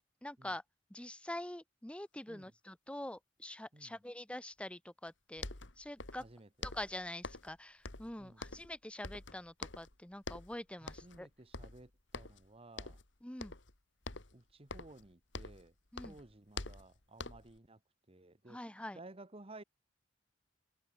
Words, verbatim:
なんうん。か、実際ネイティブのうん。人としゃうん。喋り出したりとかって、それ学校初めて。とかじゃないですか。うん、うん。初めて喋ったのとかってなんか覚えてます？初めて喋ったのは、うん、地方にいて、うん。当時まだあんまりいなくて、で、はいはい。大学入